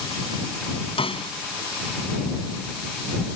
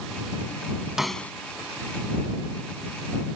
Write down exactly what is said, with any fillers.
(no speech)